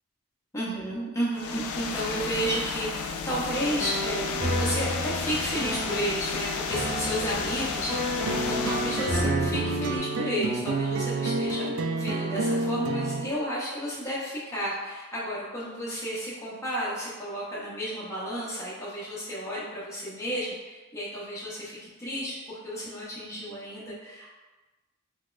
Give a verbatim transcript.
Uhum, uhum. Então eu vejo que talvez, eh, você até fique feliz por eles, né, porque são seus amigos, então talvez você fique feliz por eles, talvez você não esteja vendo dessa forma, mas eu acho que você deve ficar. Agora quando você se compara, se coloca na mesma balança, aí talvez você olhe para você mesmo, e aí talvez você fique triste porque você não atingiu ainda